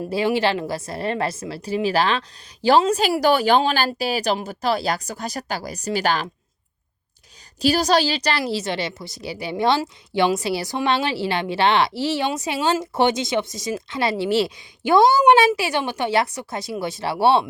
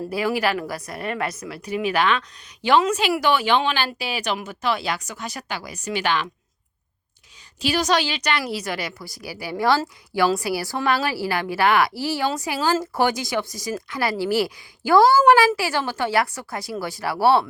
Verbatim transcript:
내용이라는 것을 말씀을 드립니다. 영생도 영원한 때 전부터 약속하셨다고 했습니다. 디도서 일 장 이 절에 보시게 되면 영생의 소망을 인함이라. 이 영생은 거짓이 없으신 하나님이 영원한 때 전부터 약속하신 것이라고